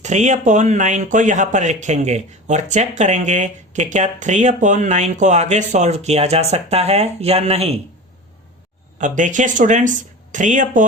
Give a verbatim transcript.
Three upon nine को यहाँ पर लिखेंगे और चेक करेंगे कि क्या थ्री अपॉन नाइन को आगे सॉल्व किया जा सकता है या नहीं। अब देखिए स्टूडेंट्स, थ्री अपॉन